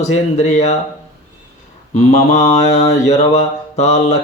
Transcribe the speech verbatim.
సేంద్రియ మమాయరవ తాళ్ళ